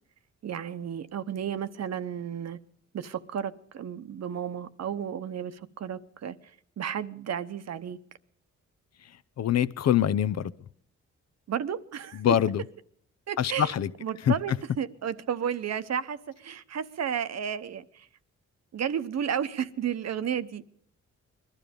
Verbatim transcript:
يعني أغنية مثلا بتفكرك بماما، أو أغنية بتفكرك بحد عزيز عليك. أغنية Call My Name برضه. برضه؟ برضه. هاشرح لِك. مرتبط؟ طب قُل لي عشان حاسة حاسة آآ جالي فضول أوي عند الأغنية دي.